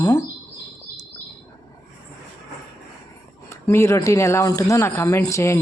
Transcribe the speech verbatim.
మీ routine ఎలా ఉంటుందో నాకు కమెంట్ చేయండి.